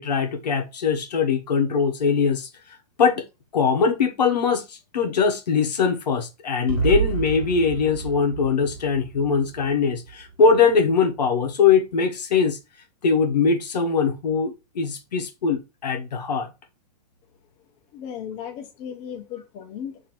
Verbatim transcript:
try to capture, study, controls aliens. But common people must to just listen first, and then maybe aliens want to understand humans' kindness more than the human power. So it makes sense they would meet someone who is peaceful at the heart. Well, that is really a good point.